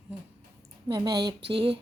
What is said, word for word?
แม่แม่เอฟซี